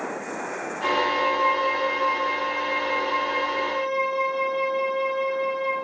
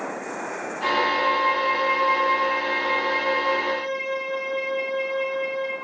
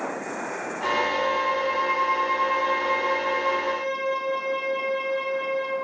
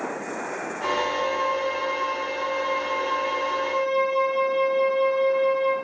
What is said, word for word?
(no speech)